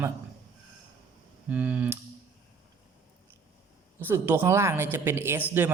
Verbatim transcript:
อืมรู้สึกตัวข้างล่างเนี่ยจะเป็น S ด้วย